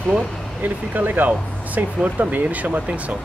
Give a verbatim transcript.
flor, ele fica legal. Sem flor também ele chama atenção.